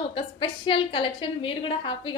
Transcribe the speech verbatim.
ఒక special collection, మీరు కూడా హ్యాపీగా